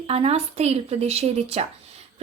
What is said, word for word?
അനാസ്ഥയിൽ പ്രതിഷേധിച്ച